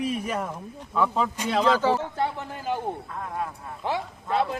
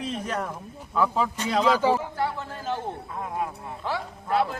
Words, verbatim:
પી જા સમજો આ પણ પી ગયા તો ચા બનાવીને આવું હા હા હા ચા